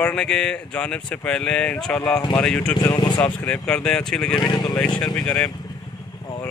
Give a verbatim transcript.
पढ़ने के जानिब से पहले इंशाल्लाह हमारे यूट्यूब चैनल को सब्सक्राइब कर दें, अच्छी लगे वीडियो तो लाइक शेयर भी करें।